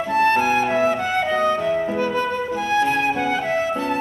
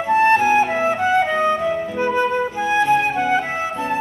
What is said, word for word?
(no speech)